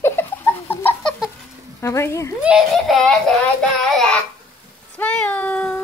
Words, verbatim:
How about you? Smile.